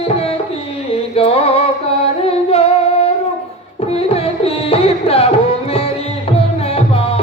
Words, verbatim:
जो कर जोरू प्रभु